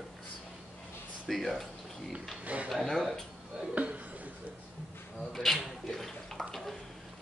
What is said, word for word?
It's the uh, key note.